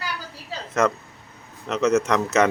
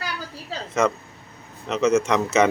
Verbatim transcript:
ครับเราก็จะทำกัน